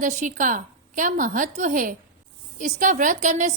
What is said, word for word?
एकादशी का क्या महत्व है? इसका व्रत करने से